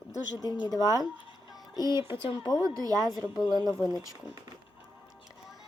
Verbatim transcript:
дуже дивні два. І по цьому поводу я зробила новиночку.